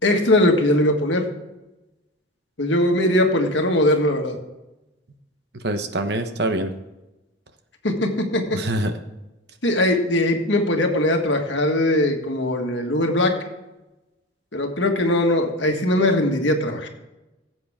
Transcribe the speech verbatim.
extra de lo que ya le iba a poner. Pues yo me iría por el carro moderno, la verdad. Pues también está bien. Sí, ahí, de ahí me podría poner a trabajar de- como en el Uber Black, pero creo que no, no, ahí sí no me rendiría trabajar.